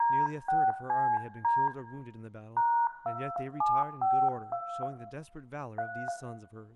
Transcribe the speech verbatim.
Nearly a third of her army had been killed or wounded in the battle, and yet they retired in good order, showing the desperate valor of these sons of hers.